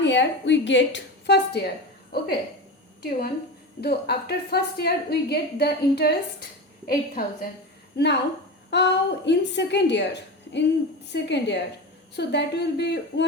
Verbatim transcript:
year we get first year. Okay, T one. Though after first year we get the interest eight thousand. Now uh, in second year, in second year, so that will be one.